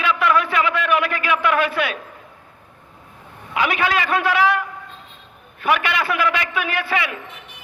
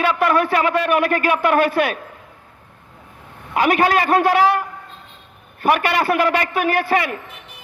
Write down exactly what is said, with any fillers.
গ্রেফতার হয়েছে, আমাদের অনেকে গ্রেফতার হয়েছে। আমি খালি এখন যারা সরকারে আছেন, যারা দায়িত্ব নিয়েছেন,